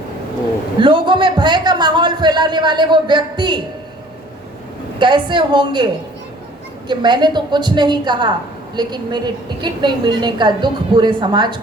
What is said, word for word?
लोगों में भय का माहौल फैलाने वाले वो व्यक्ति कैसे होंगे कि मैंने तो कुछ नहीं कहा, लेकिन मेरे टिकट नहीं मिलने का दुख पूरे समाज